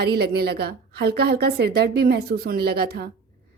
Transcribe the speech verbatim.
भारी लगने लगा। हल्का हल्का सिरदर्द भी महसूस होने लगा था।